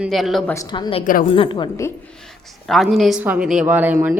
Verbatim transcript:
నంద్యాలలో bus stand దగ్గర ఉన్నటువంటి ఆంజనేయ స్వామి దేవాలయం అండి.